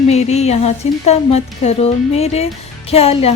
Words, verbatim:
मेरी यहाँ चिंता मत करो, मेरे ख्याल